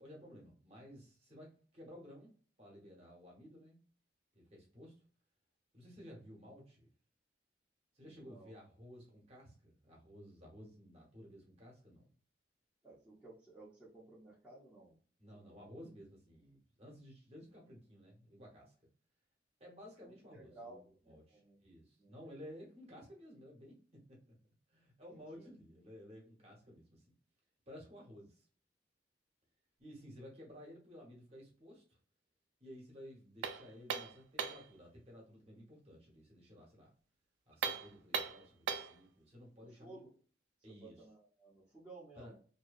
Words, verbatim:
pode dar problema. Mas você vai quebrar o grão para liberar o amido, né? Ele fica exposto. Não sei se você já viu malte. Você já chegou não. a ver arroz com casca? Arroz, arroz in natura mesmo com casca? Não. É, o que é o que você compra no mercado, não? Não, não. Arroz mesmo, assim. Antes de, antes de ficar branquinho, né? Igual a casca. É basicamente um arroz. Malte. É, isso. Não, ele é com casca mesmo. É bem... é o malte ali. Ele é, ele é com casca mesmo, assim. Parece com arroz. E assim, você vai quebrar ele para o amido ficar exposto. E aí você vai deixar ele nessa temperatura. A temperatura também é bem importante ali. Você deixa lá, sei lá, a cinquenta, cinquenta e cinco. Você não pode deixar... Fogo? Você Isso. bota na, no fogão mesmo. Pra...